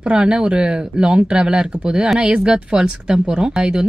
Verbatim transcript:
சூப்பரான ஒரு லாங் டிராவலா இருக்க போகுது. ஆனா ஏஸ்காத் ஃபால்ஸ்க்கு தான் போறோம். இது வந்து